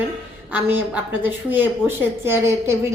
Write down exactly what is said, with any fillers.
আমি আপনাদের শুয়ে বসে চেয়ারে টেবিল